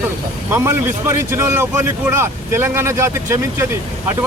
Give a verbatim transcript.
మమ్మల్ని విస్మరించిన వాళ్ళని కూడా తెలంగాణ జాతి క్షమించేది అటువంటి